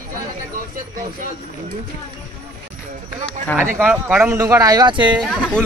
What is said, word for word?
आज कड़म डुंगर आया छे।